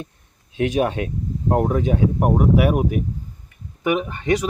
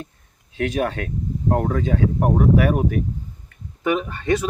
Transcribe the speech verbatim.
हे जे आहे पावडर जे आहे ती पावडर तयार होते. तर हे सुद्धा